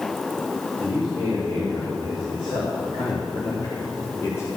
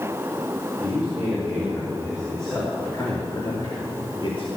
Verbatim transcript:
And you made a paper with this itself, kind of, it's